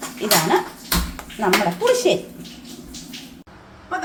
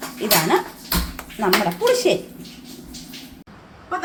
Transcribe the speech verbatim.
ഇതാണ് നമ്മുടെ പുളിശ്ശേരി.